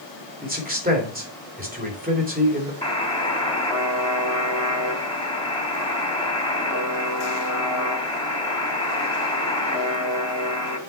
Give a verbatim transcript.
Its extent is to infinity in the...